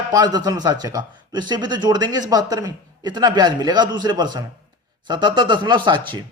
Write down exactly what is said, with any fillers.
पाँच दशमलव सात छः का, तो इससे भी तो जोड़ देंगे इस बहत्तर में, इतना ब्याज मिलेगा दूसरे पर्सन में, सतहत्तर दशमलव सात छः।